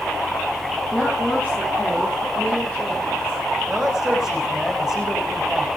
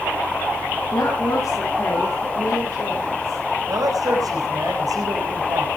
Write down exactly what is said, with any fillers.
Not looks like hay, miniatures. Now let's search these, man, and see what we can find.